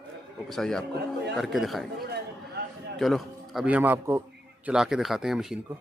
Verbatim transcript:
वापस आइए आपको करके दिखाएंगे। चलो अभी हम आपको चला के दिखाते हैं मशीन को।